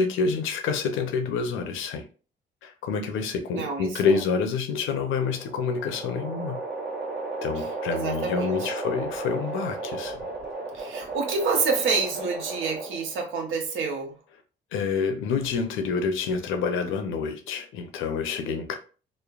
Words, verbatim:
E aqui a gente ficar setenta e duas horas sem? Como é que vai ser? Com Não, com três isso horas a gente já não vai mais ter comunicação nenhuma. Então, pra mim realmente Exatamente. foi foi um baque, assim. O que você fez no dia que isso aconteceu? Eh, no dia anterior eu tinha trabalhado à noite, então eu cheguei em ca